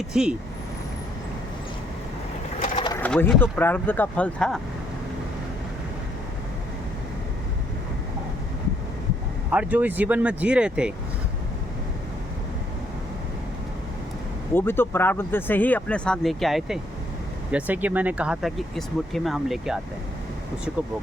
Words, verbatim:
थी, वही तो प्रारब्ध का फल था। और जो इस जीवन में जी रहे थे वो भी तो प्रारब्ध से ही अपने साथ लेके आए थे। जैसे कि मैंने कहा था कि इस मुट्ठी में हम लेके आते हैं, उसी को भोग